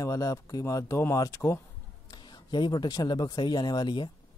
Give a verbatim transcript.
वाला आपकी दो मार्च को। यही प्रोटेक्शन लगभग सही आने वाली है।